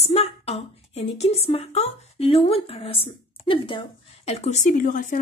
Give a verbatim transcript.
نسمع أ، يعني كي نسمع أ نلون الرسم. نبداو. الكرسي باللغة الفرنسية